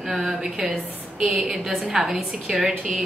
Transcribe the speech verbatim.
uh, because A, it doesn't have any security.